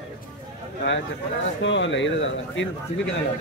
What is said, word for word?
तो लई दादा तीन तुम्ही किती